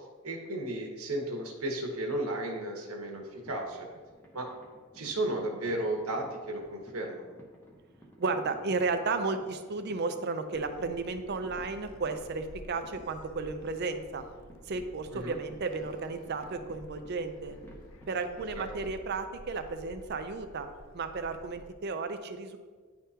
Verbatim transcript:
e quindi sento spesso che l'online sia meno efficace, ma ci sono davvero dati che lo confermano? Guarda, in realtà molti studi mostrano che l'apprendimento online può essere efficace quanto quello in presenza, se il corso Mhm. ovviamente è ben organizzato e coinvolgente. Per alcune Certo. materie pratiche la presenza aiuta, ma per argomenti teorici risulta